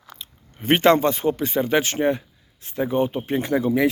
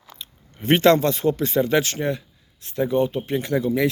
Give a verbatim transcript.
Witam Was, chłopy, serdecznie z tego oto pięknego miejsca.